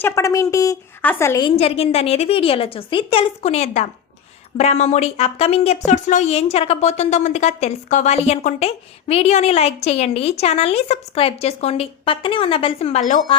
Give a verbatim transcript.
చెప్పడం ఏంటి? అసలు ఏం జరిగిందనేది వీడియోలో చూసి తెలుసుకునేద్దాం. బ్రహ్మముడి అప్కమింగ్ ఎపిసోడ్స్లో ఏం జరగబోతుందో ముందుగా తెలుసుకోవాలి అనుకుంటే వీడియోని లైక్ చేయండి, ఛానల్ని సబ్స్క్రైబ్ చేసుకోండి, పక్కనే ఉన్న బెల్ సింబల్లో